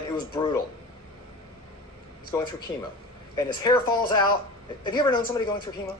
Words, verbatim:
It was brutal. He's going through chemo. And his hair falls out. Have you ever known somebody going through chemo?